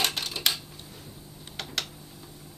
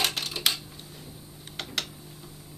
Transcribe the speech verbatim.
(no speech)